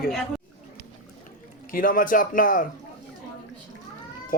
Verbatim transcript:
কি নাম আছে আপনার?